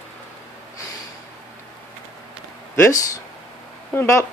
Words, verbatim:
This, about